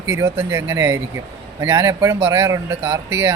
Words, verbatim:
ഇരുപത്തഞ്ച് എങ്ങനെയായിരിക്കും? അപ്പോൾ ഞാൻ എപ്പോഴും പറയാറുണ്ട്, കാർത്തിക